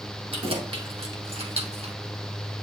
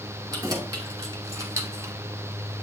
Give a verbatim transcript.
(no speech)